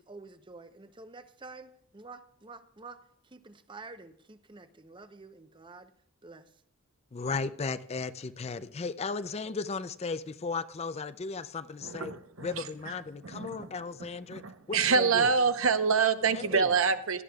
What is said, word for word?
Always a joy. And until next time, mwah, mwah, mwah, keep inspired and keep connecting. Love you and God bless. Right back at you, Patty. Hey, Alexandra's on the stage. Before I close out, I do have something to say. River reminded me. Come on, Alexandra. Hello, hello. Thank you, Bella. I appreciate